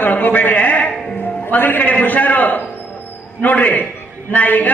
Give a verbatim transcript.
ಹೋಗ್ಬೇಡ್ರಿ ಮಗನ ಕಡೆ ಹುಷಾರು ನೋಡ್ರಿ ನಾ ಈಗ